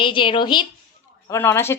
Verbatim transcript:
এই যে রোহিত আবার ননাসের